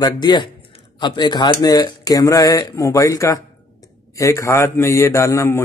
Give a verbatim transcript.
रख दिया। अब एक हाथ में कैमरा है मोबाइल का, एक हाथ में ये डालना